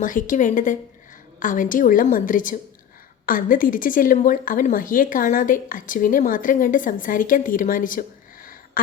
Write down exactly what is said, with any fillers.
മഹിക്ക് വേണ്ടത്? അവൻ്റെ ഉള്ളം മന്ത്രിച്ചു. അന്ന് തിരിച്ചു ചെല്ലുമ്പോൾ അവൻ മഹിയെ കാണാതെ അച്ചുവിനെ മാത്രം കണ്ട് സംസാരിക്കാൻ തീരുമാനിച്ചു.